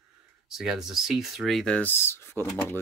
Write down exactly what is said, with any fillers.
So yeah, there's a C three, there's, I forgot the model